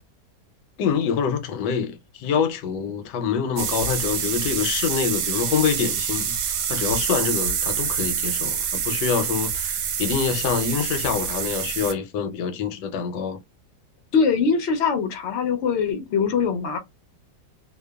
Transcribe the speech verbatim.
定义或者说种类要求它没有那么高，他只要觉得这个是那个，比如说烘焙点心，他只要算这个他都可以接受，而不需要说一定要像英式下午茶那样需要一份比较精致的蛋糕。对，英式下午茶它就会，比如说有麻